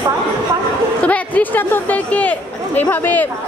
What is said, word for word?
তো ভাই ত্রিশটা তোদেরকে এভাবে